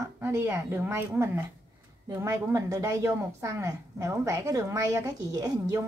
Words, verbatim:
nó đi nè, đường may của mình nè, đường may của mình từ đây vô một xăng nè. Mẹ muốn vẽ cái đường may cho các chị dễ hình dung